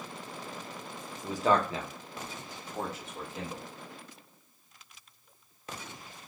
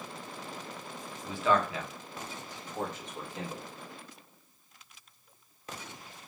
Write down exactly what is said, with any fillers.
It was dark now. Torches were kindled.